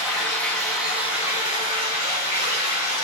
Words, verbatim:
(no speech)